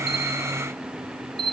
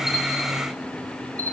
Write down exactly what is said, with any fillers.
(no speech)